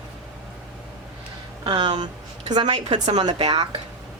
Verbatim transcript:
Um, because I might put some on the back